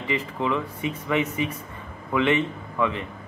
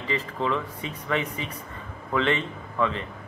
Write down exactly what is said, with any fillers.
Test করো, six by six হলেই হবে।